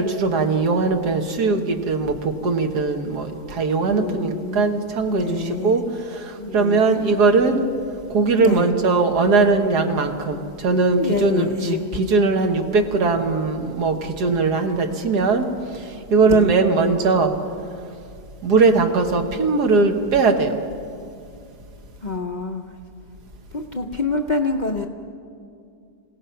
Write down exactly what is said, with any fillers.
주로 많이 이용하는 편, 수육이든 뭐 볶음이든 뭐 다 이용하는 편이니까 참고해 주시고, 그러면 이거를 고기를 먼저 원하는 양만큼, 저는 기준을 기준을 한 육백 그램 뭐 기준을 한다 치면 이거를 맨 먼저 물에 담가서 핏물을 빼야 돼요. 아, 보통 핏물 빼는 거는